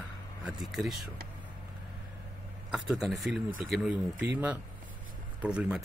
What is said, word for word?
αντικρίσω. Αυτό ήταν, φίλοι μου, το καινούριο μου ποίημα. Προβληματικό.